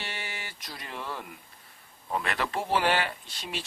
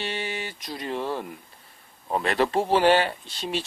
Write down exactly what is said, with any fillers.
줄은 어, 매듭 부분에 힘이